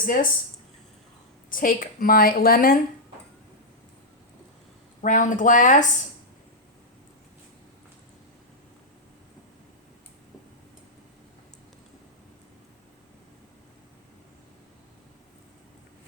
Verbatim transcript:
this. Take my lemon, round the glass.